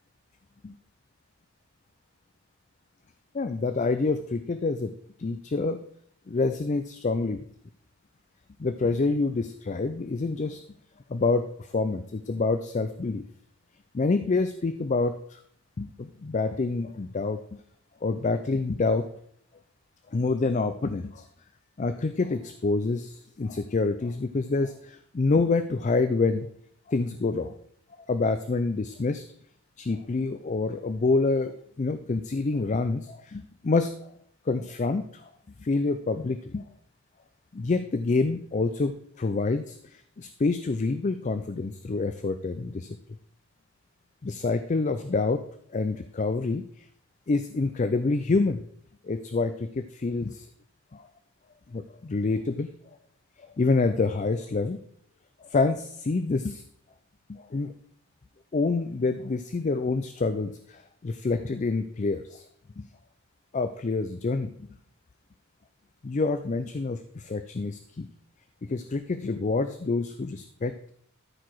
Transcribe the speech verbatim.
And that idea of cricket as a teacher resonates strongly with me. The pressure you describe isn't just about performance, it's about self belief. Many players speak about batting doubt or battling doubt more than opponents. Uh, cricket exposes insecurities because there's nowhere to hide when things go wrong. A batsman dismissed cheaply or a bowler, you know, conceding runs must confront failure publicly. Yet the game also provides space to rebuild confidence through effort and discipline. The cycle of doubt and recovery is incredibly human. It's why cricket feels what, relatable, even at the highest level. Fans see this mm, own that they see their own struggles reflected in players, a player's journey. Your mention of perfection is key because cricket rewards those who respect